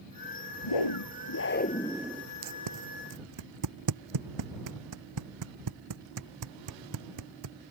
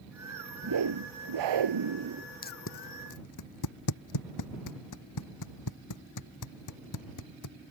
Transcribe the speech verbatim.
(no speech)